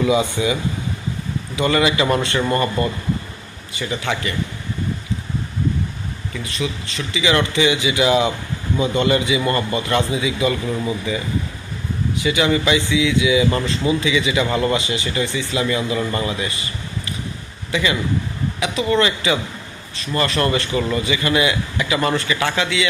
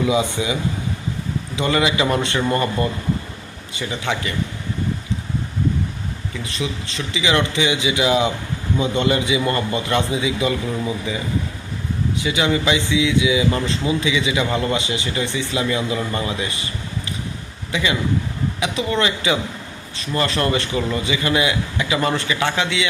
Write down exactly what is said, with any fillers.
গুলো আছে দলের একটা মানুষের মহব্বত সেটা থাকে, কিন্তু সত্যিকার অর্থে যেটা দলের যে মহব্বত রাজনৈতিক দলগুলোর মধ্যে সেটা আমি পাইছি যে মানুষ মন থেকে যেটা ভালোবাসে সেটা হচ্ছে ইসলামী আন্দোলন বাংলাদেশ। দেখেন এত বড় একটা মহাসমাবেশ করলো যেখানে একটা মানুষকে টাকা দিয়ে